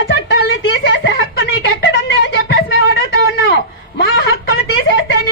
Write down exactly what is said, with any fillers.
చట్టాలని తీసేసే హక్కు నీకు ఎక్కడుంది అని చెప్పేసి మేము అడుగుతా ఉన్నాం. మా హక్కులు తీసేస్తే